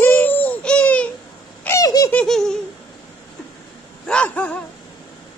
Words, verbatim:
Ha ha ha.